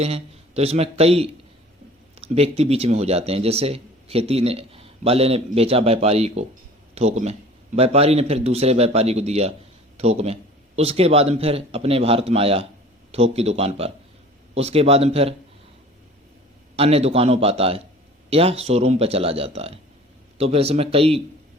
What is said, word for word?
हैं तो इसमें कई व्यक्ति बीच में हो जाते हैं। जैसे खेती ने वाले ने बेचा व्यापारी को थोक में, व्यापारी ने फिर दूसरे व्यापारी को दिया थोक में, उसके बाद में फिर अपने भारत में आया थोक की दुकान पर, उसके बाद में फिर अन्य दुकानों पर आता है या शोरूम पर चला जाता है। तो फिर इसमें कई